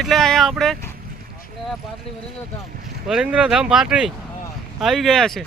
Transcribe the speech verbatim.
એટલે આયા આપણે આપણે પાટડી વરેન્દ્રધામ વરેન્દ્રધામ પાટડી આવી ગયા છે।